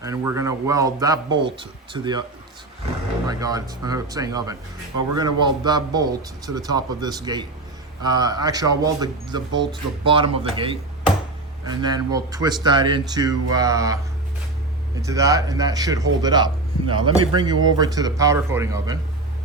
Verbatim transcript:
and we're gonna weld that bolt to the, uh, oh my God, I'm saying oven, but we're gonna weld that bolt to the top of this gate. Uh, actually, I'll weld the, the bolt to the bottom of the gate, and then we'll twist that into uh, into that, and that should hold it up. Now, let me bring you over to the powder coating oven.